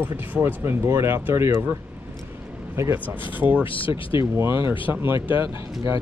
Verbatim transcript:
four fifty-four, it's been bored out thirty over. I think it's a four sixty-one or something like that. The guy